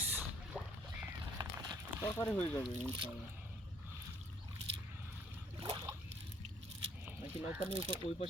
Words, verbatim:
তরকারি হয়ে যাবে ইনশাআল্লাহ। নাকি নৌকা নিয়ে ওই পাশে